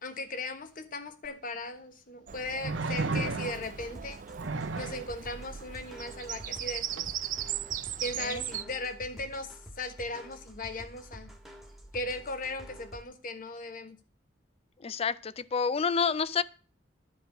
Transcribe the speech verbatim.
Aunque creamos que estamos preparados, ¿no? Puede ser que si de repente nos encontramos un animal salvaje así de estos, quién sabe si de repente nos alteramos y vayamos a querer correr aunque sepamos que no debemos. Exacto, tipo, uno no, no está